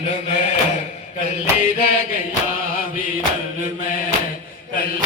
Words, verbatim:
मैं कल्ली रह गया वीरन मैं कल्ली